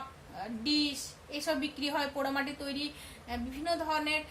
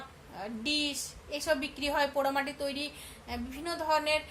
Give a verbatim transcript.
dish এসব বিক্রি হয়, পোড়ামাটি তৈরি বিভিন্ন ধরনের